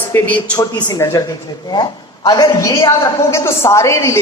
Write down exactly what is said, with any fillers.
इस पे भी एक छोटी सी नजर देख लेते हैं। अगर ये याद रखोगे तो सारे